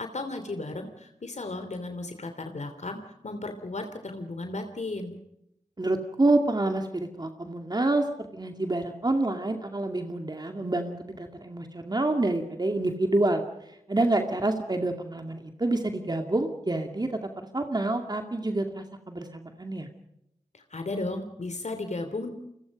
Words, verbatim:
atau ngaji bareng bisa loh dengan musik latar belakang memperkuat keterhubungan batin. Menurutku, pengalaman spiritual komunal seperti ngaji bareng online akan lebih mudah membangun kedekatan emosional daripada individual. Ada nggak cara supaya dua pengalaman itu bisa digabung jadi tetap personal tapi juga terasa kebersamaannya? Ada dong, bisa digabung